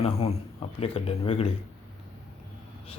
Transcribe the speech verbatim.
नाहून आपले कल्याण वेगळे.